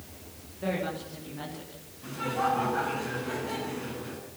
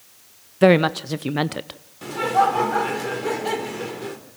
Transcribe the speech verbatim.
Very much as if you meant it.